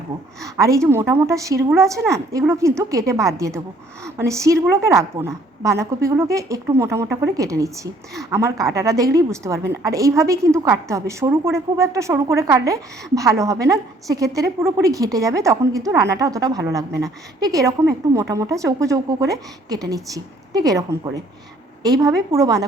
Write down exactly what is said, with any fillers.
আর এই যে মোটা মোটা শিরগুলো আছে না, এগুলো কিন্তু কেটে বাদ দিয়ে দেবো, মানে শিরগুলোকে রাখবো না। বাঁধাকপিগুলোকে একটু মোটা মোটা করে কেটে নিচ্ছি। আমার কাটাটা দেখলেই বুঝতে পারবেন। আর এইভাবেই কিন্তু কাটতে হবে, সরু করে, খুব একটা সরু করে কাটলে ভালো হবে না, সেক্ষেত্রে পুরোপুরি ঘেঁটে যাবে, তখন কিন্তু রান্নাটা অতটা ভালো লাগবে না। ঠিক এরকম একটু মোটা মোটা চৌকো চৌকো করে কেটে নিচ্ছি, ঠিক এরকম করে। এইভাবে পুরো বাঁধা